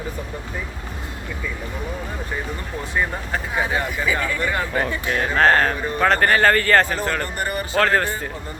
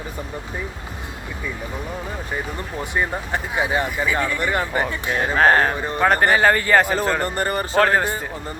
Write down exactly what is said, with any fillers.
ഒരു സംതൃപ്തി കിട്ടിയില്ല എന്നുള്ളതാണ്. പക്ഷെ ഇതൊന്നും പോസ്റ്റ് ചെയ്യേണ്ട കാര്യം, ആൾക്കാർ കാണുന്നവർ കാണട്ടെ. പടത്തിന് എല്ലാ വിജയാശംസകളും. ഒന്നൊന്നര വർഷം